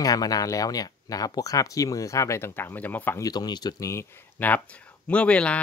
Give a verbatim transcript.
งานมานานแล้วเนี่ยนะครับพวกคราบขี้มือคราบอะไรต่างๆมันจะมาฝังอยู่ตรงนี้จุดนี้นะครับเมื่อเวลา